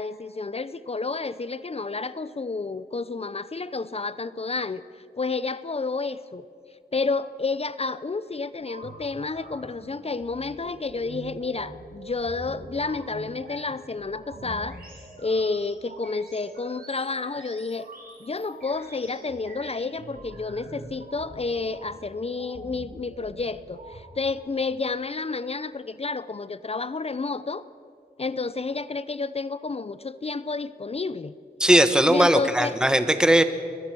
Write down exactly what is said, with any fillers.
decisión del psicólogo de decirle que no hablara con su, con su mamá si le causaba tanto daño. Pues ella apoyó eso, pero ella aún sigue teniendo temas de conversación que hay momentos en que yo dije, mira, yo lamentablemente la semana pasada eh, que comencé con un trabajo, yo dije, yo no puedo seguir atendiéndola a ella porque yo necesito eh, hacer mi, mi, mi proyecto. Entonces me llama en la mañana porque claro, como yo trabajo remoto, entonces ella cree que yo tengo como mucho tiempo disponible. Sí, eso es lo malo, que la, la gente cree